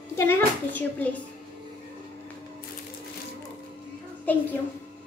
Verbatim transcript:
Can I have tissue, please? Thank you.